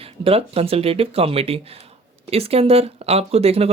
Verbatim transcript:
Drug consultative committee. इसके अंदर आपको देखने को